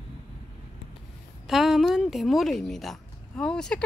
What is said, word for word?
다음은 대모르입니다. 어, 색깔